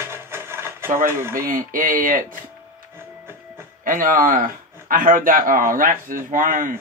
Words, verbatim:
Sorry for being an idiot. And uh, I heard that uh, Rex is one